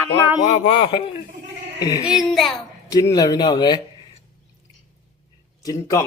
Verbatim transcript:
พ่อพ่อพ่อกินแล้วกินแล้วพี่น้องเลยกินกล่อง